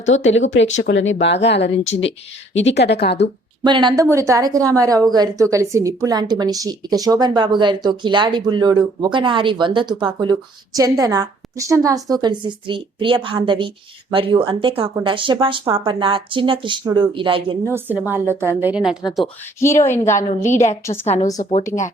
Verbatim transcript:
తో తెలుగు ప్రేక్షకులని బాగా అలరించింది. ఇది కథ కాదు. మన నందమూరి తారక రామారావు గారితో కలిసి నిప్పు లాంటి మనిషి, ఇక శోభన్ బాబు గారితో కిలాడి బుల్లోడు, ఒక నారి, వంద తుపాకులు, చందన, కృష్ణరాజుతో కలిసి స్త్రీ, ప్రియ బాంధవి, మరియు అంతేకాకుండా శభాష్ పాపన్న, చిన్న కృష్ణుడు, ఇలా ఎన్నో సినిమాల్లో తనదైన నటనతో హీరోయిన్ గాను, లీడ్ యాక్ట్రెస్ గాను, సపోర్టింగ్